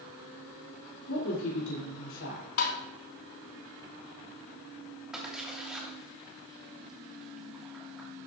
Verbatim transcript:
What will he be doing in the shower?